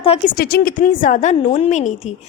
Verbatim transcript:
था कि स्टिचिंग कितनी ज़्यादा नोन में नहीं थी।